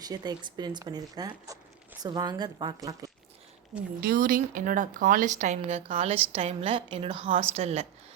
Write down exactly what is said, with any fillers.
விஷயத்தை எக்ஸ்பீரியன்ஸ் பண்ணியிருக்கேன். ஸோ வாங்க அது பார்க்கலாம். டியூரிங் என்னோடய காலேஜ் டைமுங்க காலேஜ் டைமில் என்னோடய ஹாஸ்டலில்